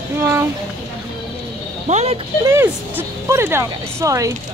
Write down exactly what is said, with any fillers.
No. Malik, please, just put it down. Sorry.